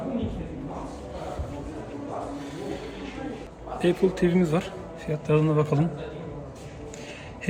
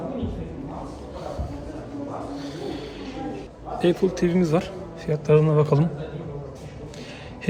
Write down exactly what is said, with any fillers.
Apple T V'miz var. Fiyatlarına bakalım.